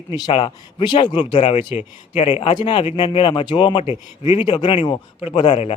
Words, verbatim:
ની શાળા વિશાળ ગ્રુપ ધરાવે છે, ત્યારે આજના આ વિજ્ઞાન મેળામાં જોવા માટે વિવિધ અગ્રણીઓ પણ પધારેલા।